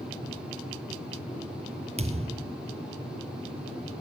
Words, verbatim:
(no speech)